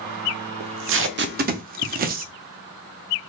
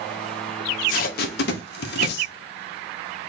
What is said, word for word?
(no speech)